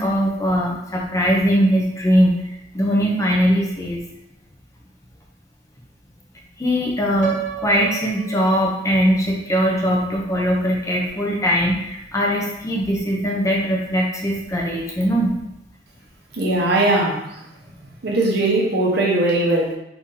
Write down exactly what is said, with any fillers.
of uh, surprising his dream, Dhoni finally says. He uh, quits his job and secure job to follow cricket full time, a risky decision that reflects his courage, you know. Yeah, yeah. It is really portrayed very well.